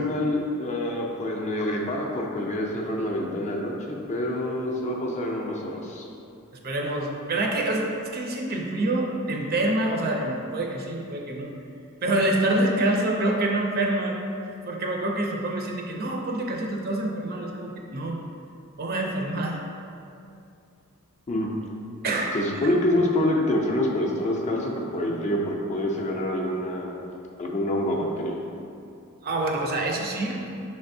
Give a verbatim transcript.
Ah, pues medio gripado porque olvidé cerrar la ventana anoche, pero se va a pasar en unas horas. Esperemos. ¿Verdad que? O sea, es que dicen que el frío enferma, o sea, puede que sí, puede que no. Pero al estar descalzo creo que no enferma. Porque me acuerdo que mis papás me decían de que no, ponte calcetas, te vas a enfermar. Es como que no, o voy a enfermar. Mm. Se supone que es más probable que te enfermes por estar descalzo que por el frío, porque podrías agarrar alguna, algún hongo o bacteria. Ah, bueno, o sea, eso sí,